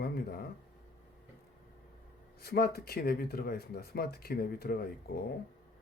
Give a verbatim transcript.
합니다. 스마트 키 앱이 들어가 있습니다. 스마트 키 앱이 들어가 있고